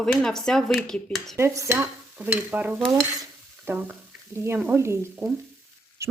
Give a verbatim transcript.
Повинна вся википіти. Це вся випарувалась. Так, ліємо олійку.